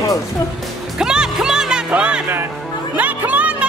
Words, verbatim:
Come on, come on, Matt, come on. Matt, come on, Matt.